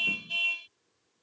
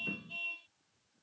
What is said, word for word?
(no speech)